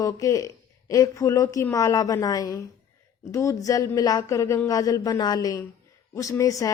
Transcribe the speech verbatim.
होके एक फूलों की माला बनाएं, दूध जल मिलाकर गंगा जल बना लें, उसमें